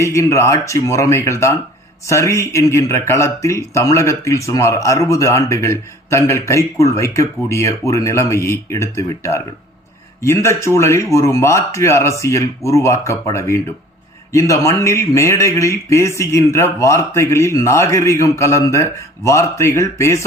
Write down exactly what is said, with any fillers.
செய்கின்ற ஆட்சி முறைமைகள்தான் சரி என்கின்ற களத்தில் தமிழகத்தில் சுமார் அறுபது ஆண்டுகள் தங்கள் கைக்குள் வைக்கக்கூடிய ஒரு நிலைமையை எடுத்துவிட்டார்கள். இந்த சூழலில் ஒரு மாற்று அரசியல் உருவாக்கப்பட வேண்டும். இந்த மண்ணில் மேடைகளில் பேசுகின்ற வார்த்தைகளில் நாகரிகம் கலந்த வார்த்தைகள் பேச